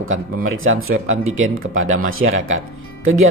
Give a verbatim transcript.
melakukan pemeriksaan swab antigen kepada masyarakat. Kegiatan